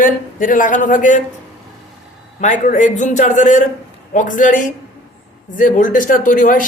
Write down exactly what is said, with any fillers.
যেটা লাগানো থাকে মাইক্রো এক্সজুম চার্জারের অক্সিলারি যে ভোল্টেজটা তৈরি হয়